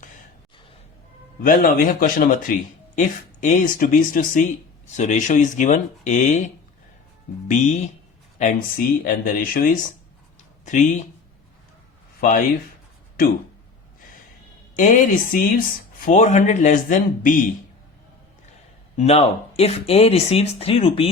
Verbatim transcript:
Well, now we have question number three. If A is to B is to C, so ratio is given A, B and C, and the ratio is three, five, two. A receives four hundred less than B. Now, if A receives three rupees